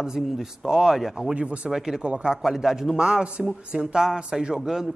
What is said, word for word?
em mundo história, onde você vai querer colocar a qualidade no máximo, sentar, sair jogando,